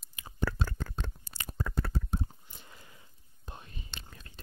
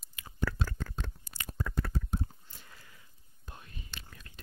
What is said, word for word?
Poi il mio video